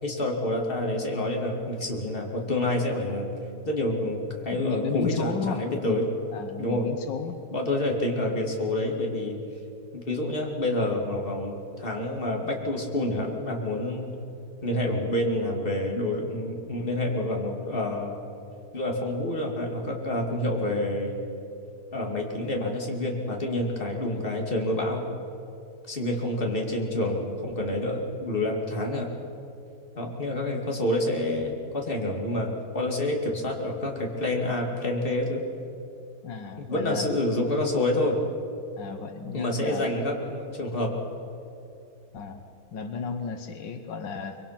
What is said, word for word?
Histoire của Rata này sẽ nói lên là lịch sử như nào, và tương lai sẽ phải là rất nhiều cái Lịch sử ở về cùng biến với chả số đúng chả không? ai biết tới, À, đúng biến không? số. Bọn tôi sẽ tính cả biến số đấy, bởi vì ví dụ nhé, bây giờ vào vòng tháng mà back to school chẳng hạn, bạn muốn liên hệ với bên làm về đồ, liên hệ với cả một ờ, ví dụ là Phong Vũ chẳng hạn, hoặc các ờ, thương hiệu về ờ, máy tính để bán cho sinh viên, mà tự nhiên cái đùng cái trời mưa bão, sinh viên không cần lên trên trường, không cần đấy nữa, lùi lại một tháng nữa. Đó, nghĩa là các cái con số đấy sẽ có thể ảnh hưởng, nhưng mà bọn nó sẽ kiểm soát ở các cái plan A, plan B các thứ, À vậy vẫn là là sử dụng các con số đấy thôi, à vậy nhưng mà nghĩa sẽ là dành các trường hợp. à, là bên ông là sẽ gọi là